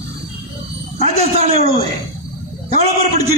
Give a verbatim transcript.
ராஜஸ்தான் எவ்வளவு எவ்வளவு பேர் படிச்சிருக்கீங்க?